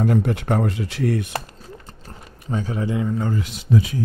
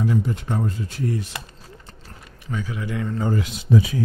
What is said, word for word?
I didn't bitch about was the cheese, like, cause I didn't even notice the cheese.